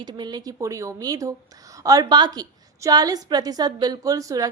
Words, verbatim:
seat मिलने की पूरी उम्मीद हो और बाकी चालीस प्रतिशत बिल्कुल सुरक्षित